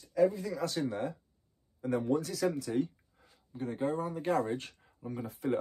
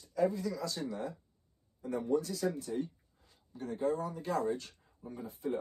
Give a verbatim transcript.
everything that's in there. And then once it's empty, I'm going to go around the garage and I'm going to fill it